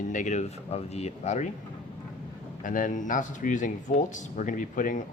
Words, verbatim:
negative of the battery. And then now since we're using volts, we're going to be putting